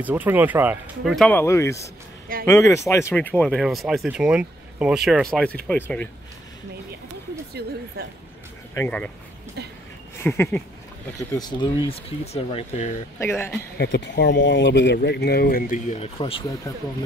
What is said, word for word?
So which one we're gonna try? Mm-hmm. We're talking about Louis. Yeah, Maybe we'll get a slice from each one. If they have a slice each one, and we'll share a slice each place, maybe. Maybe. I think we just do Louis though. Engano. Look at this Louis pizza right there. Look at that. Got the parma, a little bit of the oregano, and the uh, crushed red pepper on there.